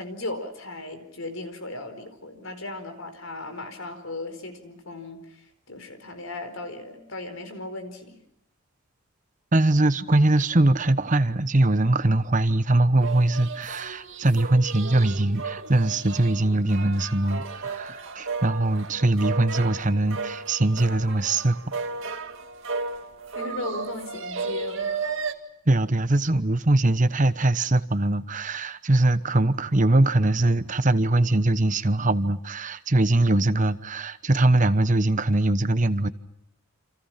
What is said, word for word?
很久了才决定说要离婚。那这样的话，他马上和谢霆锋就是谈恋爱，倒也倒也没什么问题。但是这关键的速度太快了，就有人可能怀疑他们会不会是在离婚前就已经认识，就已经有点那个什么，然后所以离婚之后才能衔接的这么丝滑。没说无缝衔接。对啊对啊，这种无缝衔接太太丝滑了，就是可不可有没有可能是他在离婚前就已经想好了，就已经有这个，就他们两个就已经可能有这个念头。